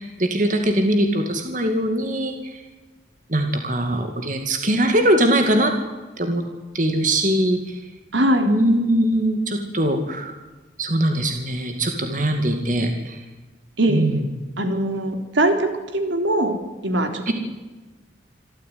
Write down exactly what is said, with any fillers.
できるだけデメリットを出さないように、なんとか折り合いつけられるんじゃないかなって思っているし、はい。うーん、ちょっと、そうなんですよね。ちょっと悩んでいて。ええ。うん。あの、在宅勤務も今ちょっとえ